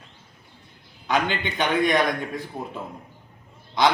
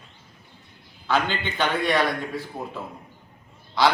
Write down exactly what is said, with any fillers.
అన్నిటినీ కలగజేయాలని చెప్పేసి కోరుతా ఉన్నాం.